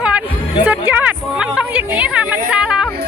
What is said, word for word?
ก่อนสุดยอดมันต้องอย่างนี้ค่ะมันจะเรา